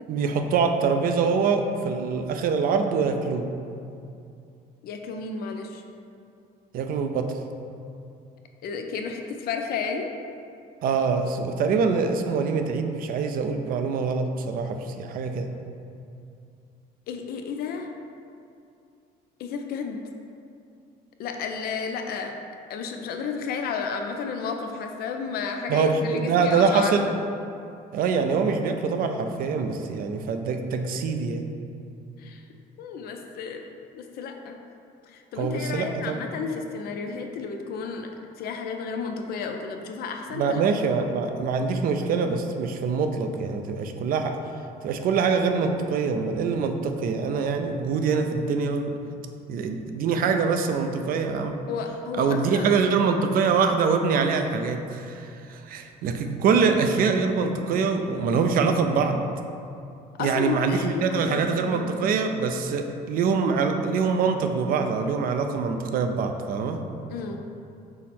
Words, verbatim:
بيحطوه على الترابيزة هو في الآخر العرض وياكلوه. ياكلوا مين معلش؟ ياكلوا البطة. كأنه حتة فرخة يعني. اه س- تقريبا اسمه وليمة عيد، مش عايز اقول معلومة غلط بصراحة، بس يعني حاجة كده. ايه ايه ايه ده؟ ايه ده بجد؟ لا ال- لا مش مش قادرة اتخيل على عامة الموقف، حاسة ما ده حاجة هو تخلي ده جسمي ده, ده يقشعر. حصل. اه يعني هو مش بياكله طبعا حرفيا، بس يعني فالتجسيد يعني. مم، بس بس لا. طب هو انت ايه بس لا رأيك طبعا. عامة في السيناريوهات اللي بتكون فيها حاجات غير منطقية او كده، بتشوفها احسن ما ولا ماشي، بتشوفها؟ ما, ما ما عنديش مشكلة، بس مش في المطلق يعني، ما تبقاش كلها ح- ما تبقاش كل حاجة غير منطقية. امال ايه اللي منطقي؟ انا يعني وجودي هنا في الدنيا، اديني حاجة بس منطقية يا عم، هو هو او اديني حاجة اصلا. غير منطقية واحدة وابني عليها الحاجات. لكن كل الاشياء غير منطقية وما لهمش علاقة ببعض. يعني اصلا ما عنديش مشكلة تبقى الحاجات غير منطقية، بس ليهم عل... ليهم منطق ببعض، او ليهم علاقة منطقية ببعض، فاهمة؟ امم